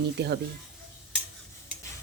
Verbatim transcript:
নিতে হবে।